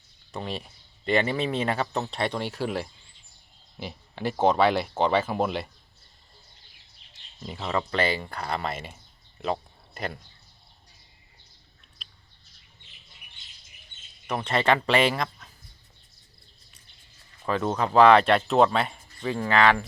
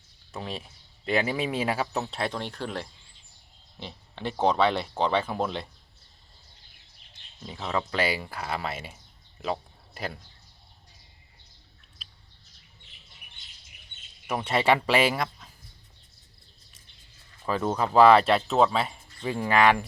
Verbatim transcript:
ตรงนี้เดี๋ยวอันนี้ไม่มีนะครับต้องใช้ตัวนี้ขึ้นเลยนี่อันนี้กดไว้เลยกดไว้ข้างบนเลยนี่เขาเราแปลงขาใหม่นี่ล็อกแท่นต้องใช้การแปลงครับคอยดูครับว่าจะจวดไหมวิ่งงาน